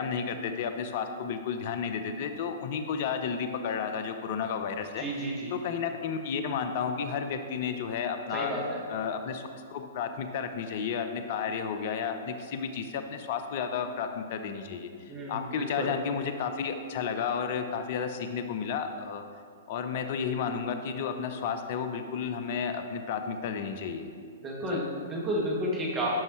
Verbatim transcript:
नहीं करते थे, अपने स्वास्थ्य को बिल्कुल ध्यान नहीं देते थे, तो उन्हीं को ज़्यादा जल्दी पकड़ रहा था जो कोरोना का वायरस है। जी, जी, जी। तो कहीं न कहीं मैं ये मानता हूँ कि हर व्यक्ति ने जो है अपना सही बात है। अ, अपने स्वास्थ्य को प्राथमिकता रखनी चाहिए, अपने कार्य हो गया या अपने किसी भी चीज़ से अपने स्वास्थ्य को ज़्यादा प्राथमिकता देनी चाहिए। हुँ, आपके विचार बिल्कुल। जान के मुझे काफ़ी अच्छा लगा और काफ़ी ज़्यादा सीखने को मिला अ, और मैं तो यही मानूँगा कि जो अपना स्वास्थ्य है वो बिल्कुल हमें अपनी प्राथमिकता देनी चाहिए। बिल्कुल, बिल्कुल, बिल्कुल ठीक कहा।